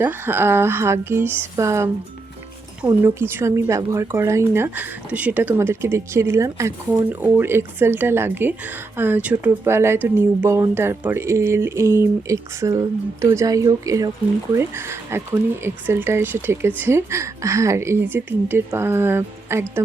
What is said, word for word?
Huggies বা অন্য কিছু আমি ব্যবহার করাই না, তো সেটা তোমাদেরকে দেখিয়ে দিলাম। এখন ওর এক্সেলটা লাগে, ছোটোবেলায় তো নিউবর্ন, তারপর এল, এম, এক্সেল, তো যাই হোক এরকম করে এখনই এক্সেলটা এসে ঠেকেছে। আর এই যে তিনটে একদম